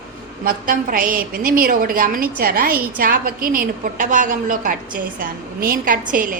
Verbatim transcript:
మొత్తం ఫ్రై అయిపోయింది. మీరు ఒకటి గమనించారా, ఈ చేపకి నేను పుట్ట భాగంలో కట్ చేశాను, నేను కట్ చేయలేదు.